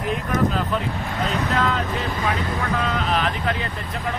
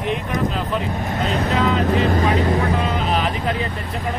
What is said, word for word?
जेईकडे sorry इथल्या जे पाणी पुरवठा अधिकारी आहेत त्यांच्याकडे